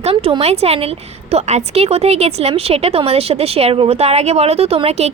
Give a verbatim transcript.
Welcome to my channel. तो आज के कोथाय गेছিলাম সেটা তোমাদের সাথে শেয়ার করব। তার আগে বলো তো তোমরা কে